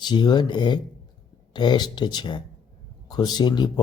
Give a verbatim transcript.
જીવન એક ટેસ્ટ છે. ખુશીની